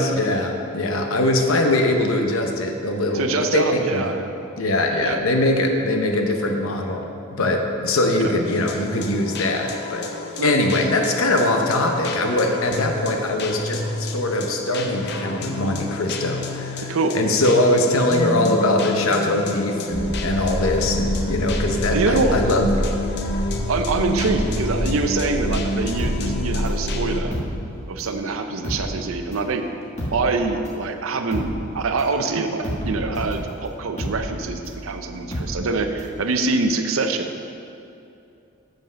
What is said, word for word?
Yeah, yeah, I was finally able to adjust it a little, To but adjust they down, make yeah. yeah, yeah, they make it they make a different model, but so you could, you know, you could use that, but anyway, that's kind of off topic. I would at that point, I was just sort of starting to count Monte Cristo. Cool. And so I was telling her all about the Chateau d'If and, and all this, you know, because that you know, I, I love it. I'm, I'm intrigued because you were saying that like that you you'd had a spoiler of something that happens in the Chateau d'If, and I think I like haven't. I, I obviously you know heard pop culture references to the Count of Monte Cristo. I don't know. Have you seen Succession?